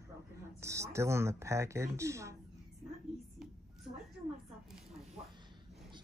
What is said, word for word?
Still in the package.